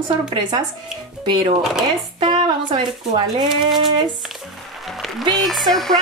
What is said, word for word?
sorpresas, pero esta vamos a ver cuál es. Big surprise.